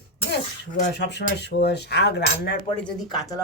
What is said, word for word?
সবসময় শাক রান্নার পরে যদি কাঁচা